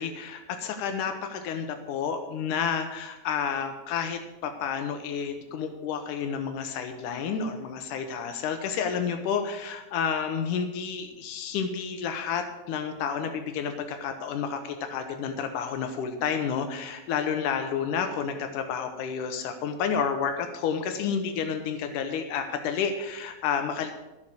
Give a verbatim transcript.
At saka napakaganda po na, ah, kahit papaano, eh, kumukuha kayo ng mga sideline or mga side hustle. Kasi alam niyo po, um, hindi hindi lahat ng tao nabibigyan ng pagkakataon makakita kaagad ng trabaho na full-time 'no. Lalong-lalo na kung nagtatrabaho kayo sa kumpanya or work at home kasi hindi gano'n din kagali ah, kadali, ah, maka